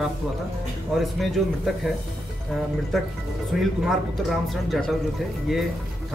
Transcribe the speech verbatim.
प्राप्त हुआ था और इसमें जो मृतक है मृतक सुनील कुमार पुत्र रामशरण जाटव जो थे ये